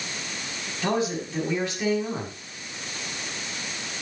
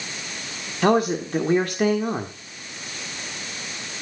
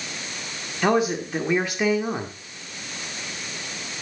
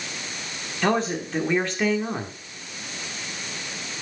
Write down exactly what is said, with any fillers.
How is it that we are staying on?